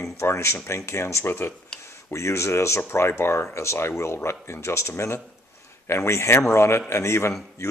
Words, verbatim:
varnish and paint cans with it. We use it as a pry bar, as I will in just a minute. And we hammer on it and even use